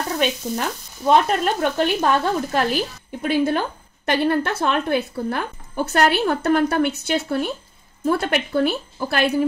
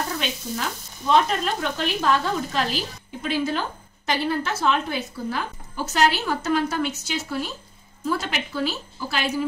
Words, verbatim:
Water వేసుకుందాం. వాటర్లో broccoli బాగా ఉడకాలి. ఇప్పుడు ఇందులో తగినంత సాల్ట్ వేసుకుందాం. ఒకసారి మొత్తం అంతా మిక్స్ చేసుకుని మూత పెట్టుకుని ఒక ఐదు